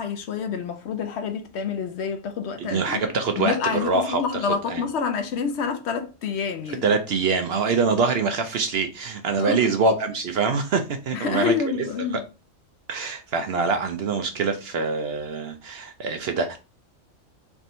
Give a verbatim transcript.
شويه بالمفروض الحاجه دي بتتعمل ازاي وبتاخد وقت ان قد الحاجه ايه، بتاخد بنبقى وقت عايزين بالراحه نصلح وبتاخد غلطات آه، مثلا عشرين سنه في ثلاث ايام في يعني. ثلاث ايام. او ايه ده، انا ظهري ما خفش ليه، انا بقالي اسبوع بمشي فاهم. مالك ايوه لسه ايوه. بقى. فاحنا لا عندنا مشكله في في ده.